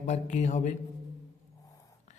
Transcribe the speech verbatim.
একবার কি হবে